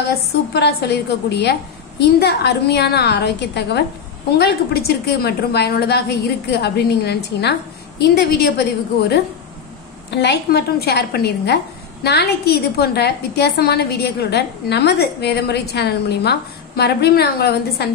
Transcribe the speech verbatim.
சூப்பரா சொல்லியிருக்கக்கூடிய இந்த அருமையான ஆரோக்கிய தகவல் உங்களுக்கு பிடிச்சிருக்கு மற்றும் பயனுள்ளதாக இருக்கு அப்படின்னு நீங்க நினைச்சீங்கன்னா இந்த வீடியோ பதிவுக்கு ஒரு லைக் மற்றும் ஷேர் பண்ணிருங்க. நாளைக்கு இது போன்ற வித்தியாசமான வீடியோக்களுடன் நமது வேதமுறை சேனல் மூலமா மறுபடியும் நான் உங்களை வந்து